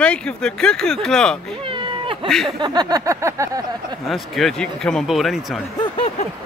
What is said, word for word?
Make of the cuckoo clock. That's good. You can come on board anytime.